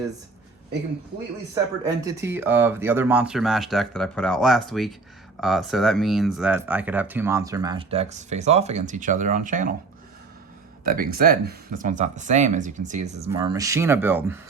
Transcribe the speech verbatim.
is a completely separate entity of the other Monster Mash deck that I put out last week. Uh, so that means that I could have two Monster Mash decks face off against each other on channel. That being said, this one's not the same. As you can see, this is more Machina build.